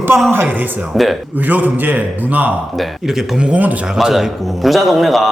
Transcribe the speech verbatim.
빵하게 돼 있어요. 네. 의료, 경제, 문화 네. 이렇게 범호공원도 잘 갖춰져 있고 부자 동네가